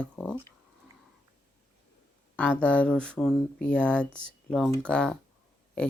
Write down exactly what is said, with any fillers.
দেখো আদা রসুন পেঁয়াজ লঙ্কা